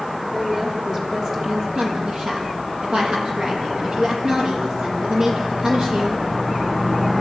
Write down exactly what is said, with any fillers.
Maria was pressed against the corner of the shack. If I had to drag you, if you act naughty, I'll send for the maid to punish you.